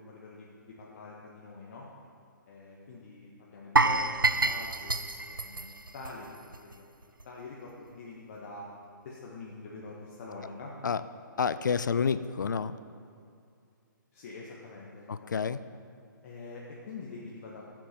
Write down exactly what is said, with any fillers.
come livello di, di parlare tra di noi, no? Eh, quindi parliamo di tali, tali ricordo che deriva da Tessalonica, vero? Tessalonica. Ah, ah, che è Salonico, no? Sì, esattamente. Ok.